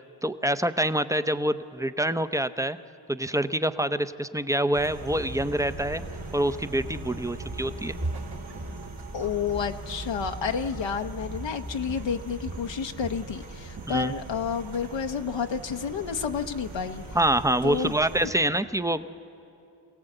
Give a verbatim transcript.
तो ऐसा टाइम आता है जब वो रिटर्न होके आता है, तो जिस लड़की का फादर स्पेस में गया हुआ है वो यंग रहता है और उसकी बेटी बूढ़ी हो चुकी होती है। ओह अच्छा, अरे यार मैंने ना एक्चुअली ये देखने की कोशिश करी थी, पर आ, मेरे को ऐसे बहुत अच्छे से ना मैं समझ नहीं पाई। हाँ हाँ, वो तो शुरुआत ऐसे है ना कि वो